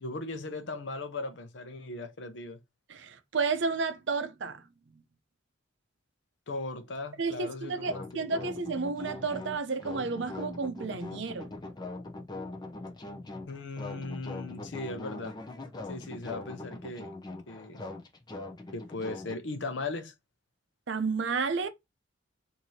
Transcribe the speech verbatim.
Yo porque seré tan malo para pensar en ideas creativas. Puede ser una torta. Torta, Pero es que claro, sí. siento que, siento que si hacemos una torta va a ser como algo más como cumpleañero. Mm, sí, es verdad. Sí, sí, se va a pensar que, que, que puede ser. ¿Y tamales? Tamales,